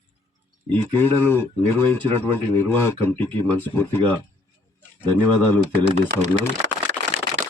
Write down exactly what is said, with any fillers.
ఈ క్రీడలు నిర్వహించినటువంటి నిర్వాహక కమిటీకి మనస్ఫూర్తిగా ధన్యవాదాలు తెలియజేస్తా ఉన్నాను.